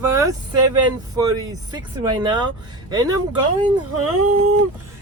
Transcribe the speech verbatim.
seven forty-six right now, and I'm going home.